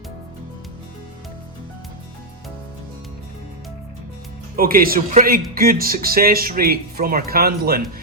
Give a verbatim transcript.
Okay, so pretty good success rate from our candling.